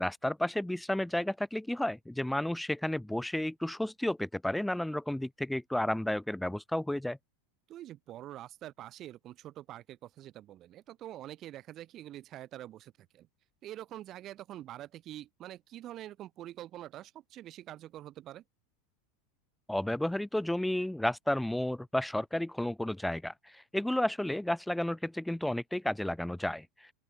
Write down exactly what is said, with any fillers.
রাস্তার পাশে বিশ্রামের জায়গা থাকলে কি হয় যে মানুষ সেখানে বসে একটু স্বস্তিও পেতে পারে, নানান রকম দিক থেকে একটু আরামদায়কের ব্যবস্থাও হয়ে যায়। তো এই যে বড় রাস্তার পাশে এরকম ছোট পার্কের কথা যেটা বললেন, এটা তো অনেকেই দেখা যায় কি এগুলি ছায়া তারা বসে থাকেন। তো এরকম জায়গায় তখন বাড়াতে কি মানে কি ধরনের এরকম পরিকল্পনাটা সবচেয়ে বেশি কার্যকর হতে পারে? অব্যবহৃত জমি, রাস্তার মোড় বা সরকারি কোনো কোনো জায়গা, এগুলো আসলে গাছ লাগানোর ক্ষেত্রে কিন্তু অনেকটাই কাজে লাগানো যায়।